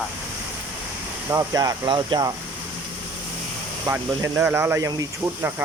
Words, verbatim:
นอกจากเราจะปั่นบนเทรนเนอร์แล้วเรายังมีชุดนะครับ